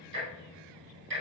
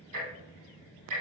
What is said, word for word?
(no speech)